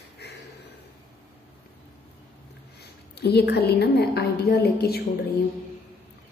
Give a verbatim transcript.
ये खाली ना मैं आइडिया लेके छोड़ रही हूँ,